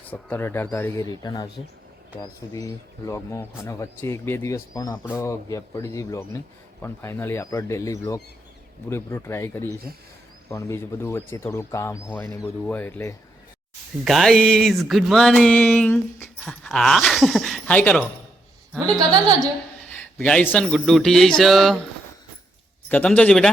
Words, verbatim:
સત્તર અઢાર તારીખે રિટર્ન આવશે. ત્યાર સુધી બ્લોગમાં અને વચ્ચે એક બે દિવસ પણ આપણો ગેપ પડી ગઈ બ્લોગની, પણ ફાઇનલી આપણો ડેલી બ્લોગ પૂરેપૂરો ટ્રાય કરીએ છીએ. પણ બીજું બધું વચ્ચે થોડું કામ હોય ને બધું હોય એટલે. Guys good morning. હા હાય કરો. ગાઈઝ સન ગુડ્ડુ ઉઠી જઈશ. ખતમ થશે બેટા.